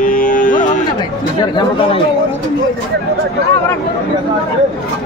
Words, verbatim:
ক্ষমতা নাই।